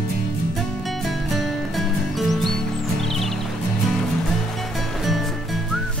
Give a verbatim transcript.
(no speech)